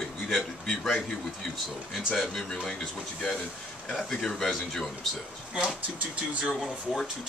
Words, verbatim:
We'd have to be right here with you. So Inside Memory Lane is what you got, and, and I think everybody's enjoying themselves. Well, two two two, zero one zero four, two